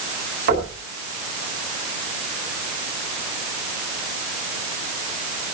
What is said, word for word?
(no speech)